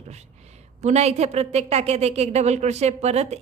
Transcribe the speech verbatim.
पुन्हा इथे प्रत्येक टाक्यात एक एक डबल क्रोशे, परत